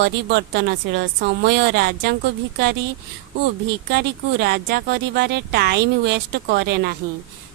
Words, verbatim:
परिवर्तनशील समय राजा को भिकारी और भिकारी को राजा करिबारे टाइम वेस्ट करे नाही।